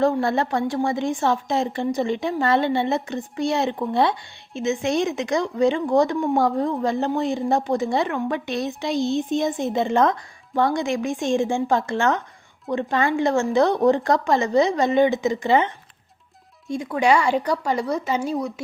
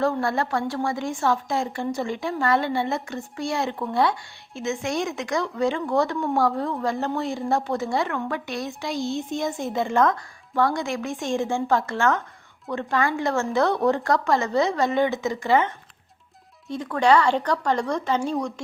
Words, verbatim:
நல்லா பஞ்சு மாதிரி சாஃப்டாக இருக்குன்னு சொல்லிட்டு மேலே நல்லா கிறிஸ்பியாக இருக்குங்க. இது செய்கிறதுக்கு வெறும் கோதுமை மாவும் வெல்லமும் இருந்தால் போதுங்க. ரொம்ப டேஸ்ட்டாக ஈஸியாக செய்திடலாம். வாங்க இது எப்படி செய்கிறதுன்னு பார்க்கலாம். ஒரு பேனில் வந்து ஒரு கப் அளவு வெல்லம் எடுத்துருக்கிறேன். இது கூட அரை கப் அளவு தண்ணி ஊற்றி